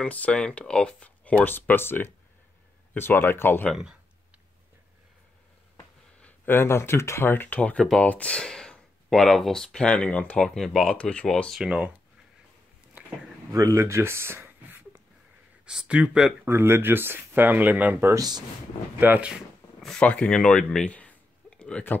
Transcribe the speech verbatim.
saint of horse pussy is what I call him. And I'm too tired to talk about what I was planning on talking about, which was, you know, religious, stupid religious family members that fucking annoyed me a couple